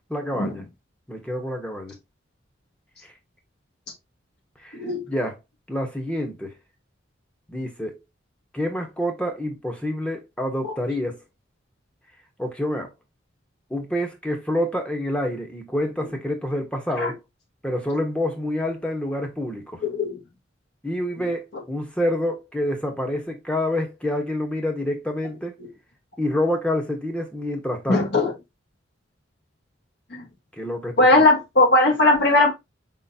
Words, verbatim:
La cabaña. Me quedo con la cabaña. Ya, la siguiente. Dice, ¿qué mascota imposible adoptarías? Opción A, un pez que flota en el aire y cuenta secretos del pasado, pero solo en voz muy alta en lugares públicos. Y B, un cerdo que desaparece cada vez que alguien lo mira directamente y roba calcetines mientras tanto. Qué loco está. ¿Cuál es la, ¿Cuáles fueron las primeras